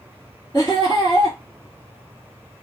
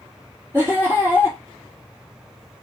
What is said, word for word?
(no speech)